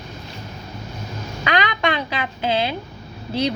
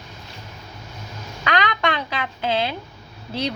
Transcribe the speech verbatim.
A pangkat N di